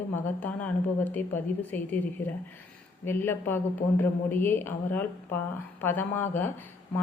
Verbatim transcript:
மகத்தான அனுபவத்தை பதிவு செய்திருக்கிறார். வெள்ளப்பாகு போன்ற மொழியை அவரால் ப பதமாக